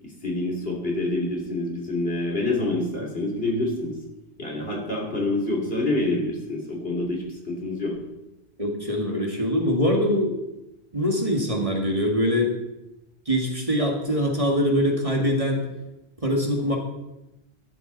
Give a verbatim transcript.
İstediğiniz sohbet edebilirsiniz bizimle ve ne zaman isterseniz gidebilirsiniz. Yani hatta paranız yoksa ödemeyebilirsiniz. O konuda da hiçbir sıkıntımız yok. Yok canım, öyle şey olur mu? Bu arada bu nasıl insanlar geliyor? Böyle geçmişte yaptığı hataları böyle kaybeden, parasını kumak